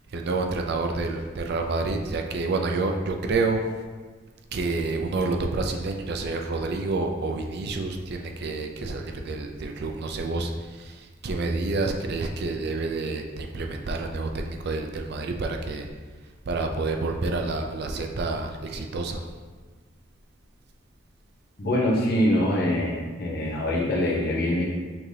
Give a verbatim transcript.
el nuevo entrenador del, del Real Madrid, ya que, bueno, yo, yo creo que uno de los dos brasileños, ya sea Rodrigo o Vinicius, tiene que, que salir del, del club. No sé vos qué medidas crees que debe de, de implementar el nuevo técnico del, del Madrid para, que, para poder volver a la, la senda exitosa. Bueno, sí, ¿no? Eh, eh, ahorita le, le viene